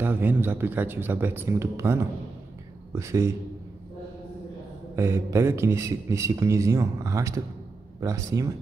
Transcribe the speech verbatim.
Tá vendo os aplicativos abertos em cima do pano? Você é, pega aqui nesse, nesse íconezinho, ó, arrasta pra cima